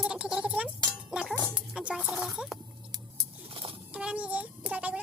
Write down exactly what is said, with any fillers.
ঢেকে রেখেছিলাম, দেখো আর জল ছেড়ে দিয়েছে। এবার আমি এই যে জলপাইগুলো